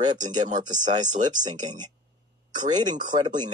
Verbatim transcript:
script and get more precise lip syncing. Create incredibly